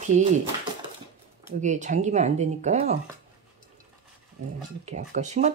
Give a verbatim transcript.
잎이 이게 잠기면 안 되니까요. 이렇게 아까 심었